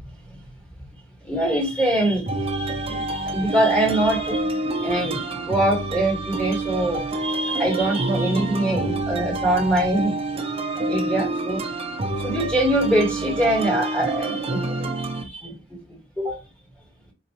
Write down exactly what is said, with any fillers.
Yeah, it's um, because I am not um, go out uh, today, so I don't know anything uh, around my area. So should you change your bed sheet and uh, uh,